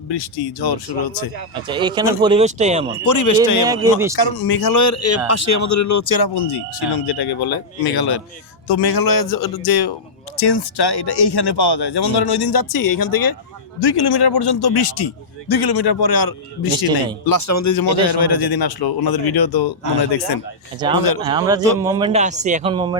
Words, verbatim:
বৃষ্টি ঝড় শুরু হচ্ছে। আচ্ছা, এখানে পরিবেশটাই এমন, পরিবেশটাই এমন কারণ মেঘালয়ের পাশে আমাদের হলো চেরাপুঞ্জি শিলং যেটাকে বলে মেঘালয়ের। তো মেঘালয়ের যে চেঞ্জটা এটা এইখানে পাওয়া যায়। যেমন ধরেন ওই দিন যাচ্ছি এখান থেকে দুই কিলোমিটার পর্যন্ত বৃষ্টি, দুই কিলোমিটার পরে আর বৃষ্টি নাই। লাস্ট আমাদের যে মজার ভাইরা যেদিন আসলো ওনাদের ভিডিও তো মনে হয় দেখছেন। আচ্ছা, আমরা যে মোমেন্টে আসছি এখন মোমেন্ট